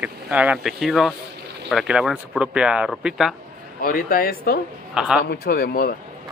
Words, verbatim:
que hagan tejidos, para que elaboren su propia ropita. Ahorita esto Ajá. está mucho de moda.